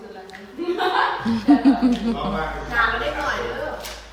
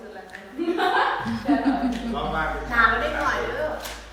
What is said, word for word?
นานแล้วได้หน่อยเด้อ